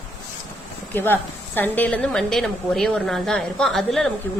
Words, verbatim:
ஓகேவா. சண்டேல இருந்து மண்டே நமக்கு ஒரே ஒரு நாள் தான் இருக்கும். அதுல நமக்கு